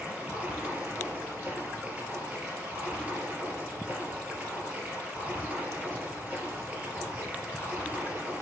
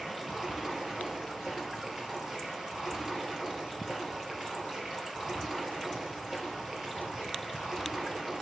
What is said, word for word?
(no speech)